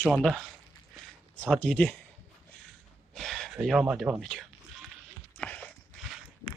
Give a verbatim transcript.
Şu anda saat yedi ve yağmaya devam ediyor.